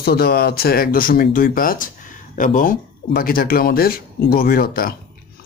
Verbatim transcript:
প্রস্থ দেওয়া আছে এক দশমিক দুই পাঁচ এবং বাকি থাকলো আমাদের গভীরতা।